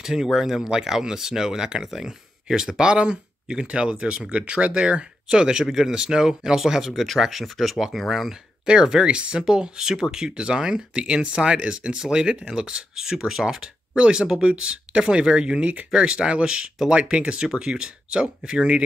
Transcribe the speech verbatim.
continue wearing them like out in the snow and that kind of thing. Here's the bottom. You can tell that there's some good tread there. So they should be good in the snow and also have some good traction for just walking around. They are a very simple, super cute design. The inside is insulated and looks super soft. Really simple boots. Definitely very unique, very stylish. The light pink is super cute. So if you're needing